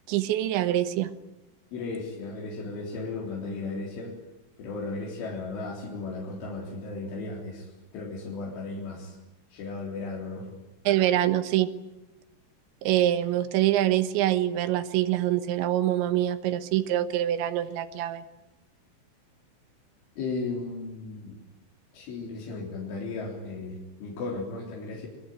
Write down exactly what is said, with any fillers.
Quisiera ir a Grecia. Grecia, Grecia, lo que decía, a mí me encantaría ir a Grecia, pero bueno, Grecia, la verdad, así como la costa amalfitana de Italia, es, creo que es un lugar para ir más llegado al verano, ¿no? El verano, sí. Eh, me gustaría ir a Grecia y ver las islas donde se grabó Mamma Mía, pero sí, creo que el verano es la clave. Eh, sí, Grecia me encantaría. Eh, Mykonos, ¿no? Está en Grecia.